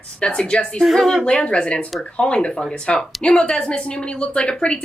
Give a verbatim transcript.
that suggests these early land residents were calling the fungus home. Pneumodesmus pneumoniae looked like a pretty